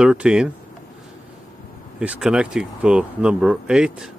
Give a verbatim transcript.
thirteen is connecting to number eight.